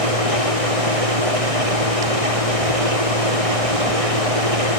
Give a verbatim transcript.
(no speech)